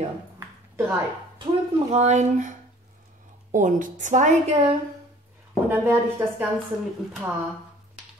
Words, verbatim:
Drei Tulpen rein und Zweige. Und dann werde ich das Ganze mit ein paar